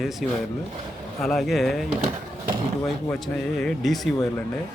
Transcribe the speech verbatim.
AC వైర్లు, అలాగే ఇటు ఇటువైపు వచ్చినాయి డీసీ వైర్లు అండి.